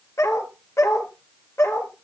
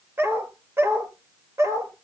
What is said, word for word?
(no speech)